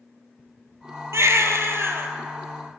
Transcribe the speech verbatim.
(no speech)